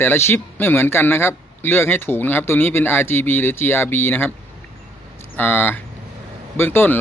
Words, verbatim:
แต่ละชิปไม่เหมือนกันนะครับเลือกให้ถูกนะครับตัวนี้เป็น อาร์ จี บี หรือ จี อาร์ บี นะครับอ่าเบื้องต้น